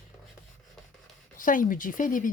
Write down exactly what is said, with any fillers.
Pour ça, il me dit fais des vidéos.